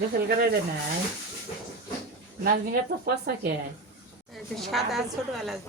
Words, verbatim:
fail করে দে নাই নাজমিনা তো পচা খেয়ে সাদা ছোটবেলা